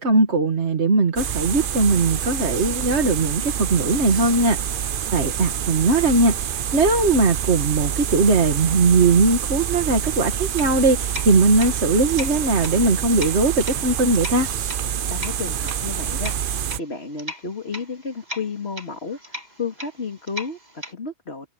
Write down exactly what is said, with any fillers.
công cụ nè để mình có thể giúp cho mình có thể nhớ được những cái thuật ngữ này hơn nha. Vậy à, mình nói đây nha, nếu mà cùng một cái chủ đề nhiều nghiên cứu nó ra kết quả khác nhau đi, thì mình nên xử lý như thế nào để mình không bị rối về cái thông tin vậy ta? Trong cái trường hợp như vậy đó, thì bạn nên chú ý đến cái quy mô mẫu, phương pháp nghiên cứu và cái mức độ